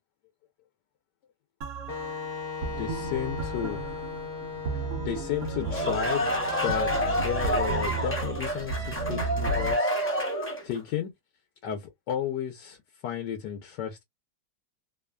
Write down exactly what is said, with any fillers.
They seem to they seem to try, but there were definitely some mistakes he was taken. I've always find it interest